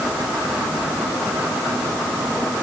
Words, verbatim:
(no speech)